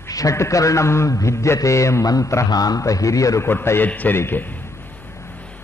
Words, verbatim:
ಷಟ್ಕರ್ಣಂ ಭಿದ್ಯತೆ ಮಂತ್ರ ಅಂತ ಹಿರಿಯರು ಕೊಟ್ಟ ಎಚ್ಚರಿಕೆ.